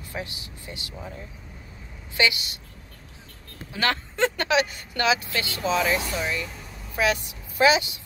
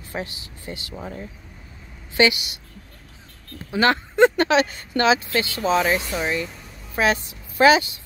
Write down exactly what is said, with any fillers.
Fresh fish water. Fish. Not, not, not fish water, sorry. Fresh, fresh